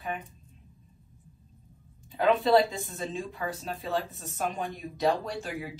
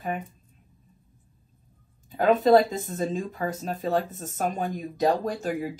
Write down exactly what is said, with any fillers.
Okay. I don't feel like this is a new person. I feel like this is someone you've dealt with or you're